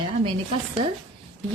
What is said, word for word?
मैंने कहा सर